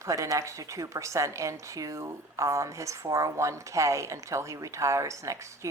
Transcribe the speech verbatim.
put an extra two percent into um, his four oh one K until he retires next year.